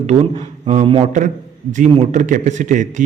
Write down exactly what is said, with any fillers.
दोन मोटर जी motor capacity आहे ती